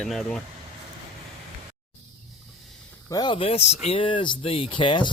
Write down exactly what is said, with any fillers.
Another one. Well, this is the cast